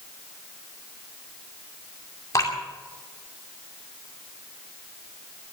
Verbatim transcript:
(no speech)